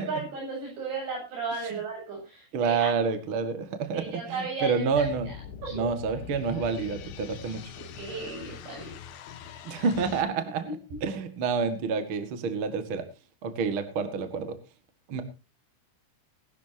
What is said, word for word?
Cuando se tuviera la proa del barco. Claro, claro. Que yo sabía Pero que no, no. sabía. No, ¿sabes qué? No es válida, te tardaste mucho. ¿Qué tal? No, mentira, que eso sería la tercera. Ok, la cuarta, la cuarta. Me-